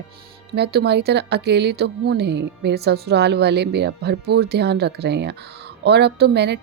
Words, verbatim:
मैं तुम्हारी तरह अकेली तो हूँ नहीं, मेरे ससुराल वाले मेरा भरपूर ध्यान रख रहे हैं और अब तो मैंने